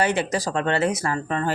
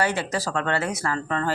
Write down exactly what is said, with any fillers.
তাই দেখতে সকালবেলা দেখে স্নান টান হয়ে